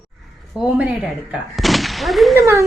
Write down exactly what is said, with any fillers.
ഓമനയുടെ അടുക്കള.